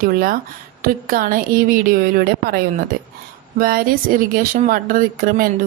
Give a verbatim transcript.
പറ്റിയുള്ള ട്രിക്കാണ് ഈ വീഡിയോയിലൂടെ പറയുന്നത്. Various irrigation water requirement